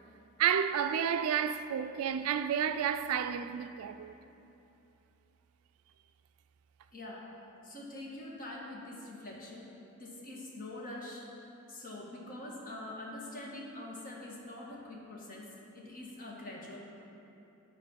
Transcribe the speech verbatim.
and uh, where they are spoken and where they are silently carried. Yeah, so take your time with this reflection. This is no rush. So, because uh, understanding ourselves is not a quick process, it is a gradual.